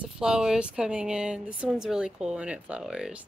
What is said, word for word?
lots of flowers coming in. This one's really cool when it flowers.